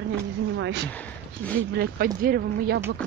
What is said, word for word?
Я не занимаюсь сидеть, блядь, под деревом и яблоко